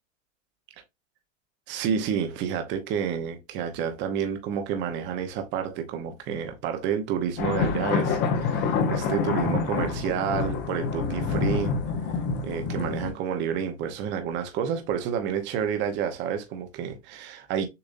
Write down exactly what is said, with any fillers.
Sí, sí, fíjate que, que allá también como que manejan esa parte, como que parte del turismo de allá es este turismo comercial, por el duty free, eh, que manejan como libre de impuestos en algunas cosas, por eso también es chévere ir allá, ¿sabes? Como que hay